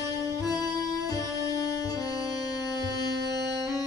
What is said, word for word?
(no speech)